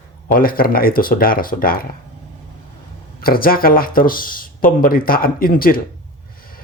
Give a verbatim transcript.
Oleh karena itu, saudara-saudara, kerjakanlah terus pemberitaan Injil